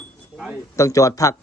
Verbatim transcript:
ต้องจอดพัก